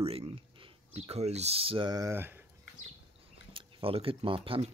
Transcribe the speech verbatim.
Because uh, if I look at my pumpkin,